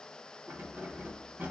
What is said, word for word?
(no speech)